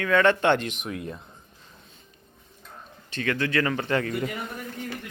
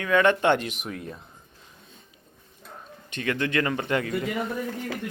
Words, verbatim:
ਵੈੜ ਤਾਜੀ ਸੂਈ ਆ। ਠੀਕ ਹੈ, ਦੂਜੇ ਨੰਬਰ ਤੇ ਆ ਗਈ ਵੀਰੇ।